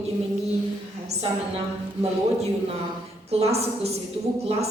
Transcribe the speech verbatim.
І мені саме на мелодію, на класику, світову класику.